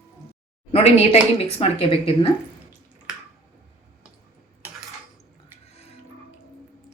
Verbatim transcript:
ನೋಡಿ ನೀಟಾಗಿ ಮಿಕ್ಸ್ ಮಾಡ್ಕೋಬೇಕು ಇದನ್ನ.